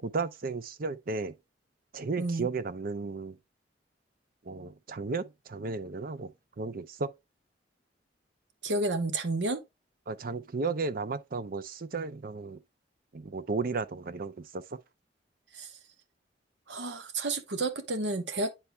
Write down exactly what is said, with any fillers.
고등학생 시절 때 제일 음. 기억에 남는 뭐 장면? 장면이 되나? 뭐 그런 게 있어? 기억에 남는 장면? 아, 장, 기억에 남았던 뭐 시절 이런 뭐 놀이라던가 이런 게 있었어? 하, 사실 고등학교 때는 대학